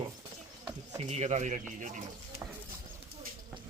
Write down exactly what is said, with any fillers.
tinggi kata lagi jadi